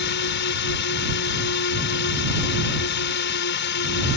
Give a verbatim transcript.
(no speech)